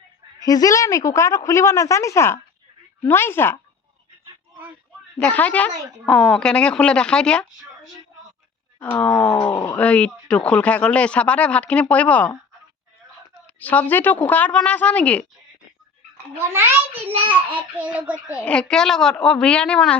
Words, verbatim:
সিজিলে নি কুকাৰটো খুলিব নাজানিছা নোৱাৰিছা দেখাই দিয়া অঁ কেনেকৈ খোলে দেখাই দিয়া অঁ এইটো খোল খাই গ'ল দেই চাবা দে ভাতখিনি পৰিব চব্জিটো কুকাৰত বনাইছা নেকি একেলগত অঁ বিৰিয়ানী বনাইছা